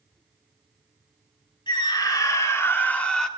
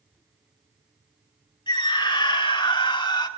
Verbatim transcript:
(no speech)